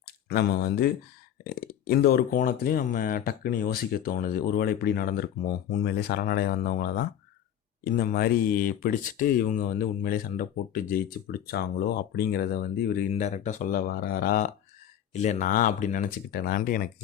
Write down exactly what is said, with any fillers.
நம்ம வந்து இந்த ஒரு கோணத்துலேயும் நம்ம டக்குன்னு யோசிக்க தோணுது. ஒருவேளை இப்படி நடந்திருக்குமோ, உண்மையிலே சரணடைய வந்தவங்கள தான் இந்த மாதிரி பிடிச்சிட்டு இவங்க வந்து உண்மையிலே சண்டை போட்டு ஜெயிச்சு பிடிச்சாங்களோ அப்படிங்கிறத வந்து இவர் இன்டெரக்டாக சொல்ல வராரா, இல்லை நான் அப்படி நினச்சிக்கிட்டேனான்ட்டு எனக்கு